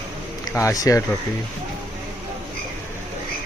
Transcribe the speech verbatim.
Asia trophy